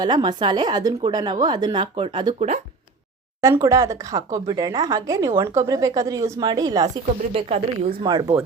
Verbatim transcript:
ಅಲ್ಲ ಮಸಾಲೆ ಅದನ್ನು ಕೂಡ ನಾವು ಅದನ್ನು ಹಾಕೊ ಅದು ಕೂಡ ಅದನ್ನು ಕೂಡ ಅದಕ್ಕೆ ಹಾಕ್ಕೊಬಿಡೋಣ. ಹಾಗೆ ನೀವು ಒಣ ಕೊಬ್ಬರಿ ಬೇಕಾದರೂ ಯೂಸ್ ಮಾಡಿ, ಇಲ್ಲ ಹಸಿ ಕೊಬ್ಬರಿ ಬೇಕಾದರೂ ಯೂಸ್ ಮಾಡ್ಬೋದು.